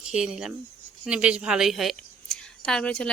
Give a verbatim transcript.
খেয়ে নিলাম, মানে বেশ ভালোই হয়। তারপরে চলে